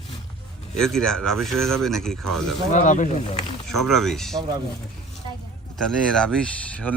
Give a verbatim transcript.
এর কি রাবিশ হয়ে যাবে নাকি খাওয়া যাবে? সব রাবিশ। তাহলে রাবিশ হলে